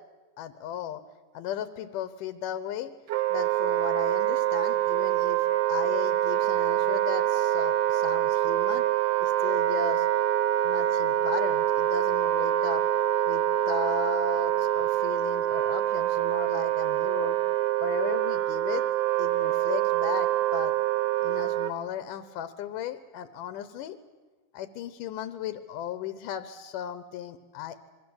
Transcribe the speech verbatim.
at all. A lot of people feel that way, but from what I understand, even if A I gives an answer that so, sounds human, it's still just matching patterns. It doesn't wake up with thoughts or feeling or opinions. It's more like a mirror. Whatever we give it, it reflects back, but in a smaller and faster way. And honestly, I think humans will always have something I